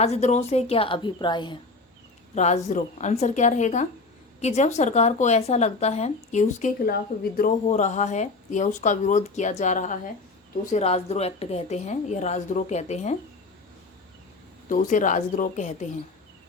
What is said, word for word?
राजद्रोह से क्या अभिप्राय है? राजद्रोह आंसर क्या रहेगा कि जब सरकार को ऐसा लगता है कि उसके खिलाफ विद्रोह हो रहा है या उसका विरोध किया जा रहा है तो उसे राजद्रोह एक्ट कहते हैं या राजद्रोह कहते हैं तो उसे राजद्रोह कहते हैं।